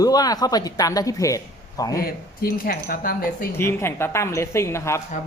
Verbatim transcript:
หรือว่าเข้าไปติดตามได้ที่เพจของทีมแข่งตาตั้มเรซซิ่งทีมแข่งตาตั้มเรซซิ่งนะครับ